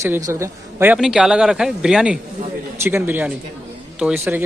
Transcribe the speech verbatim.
देख सकते हैं भाई, आपने क्या लगा रखा है? बिरयानी, चिकन बिरयानी। तो इस तरीके